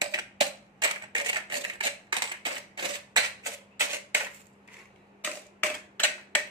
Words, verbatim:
(no speech)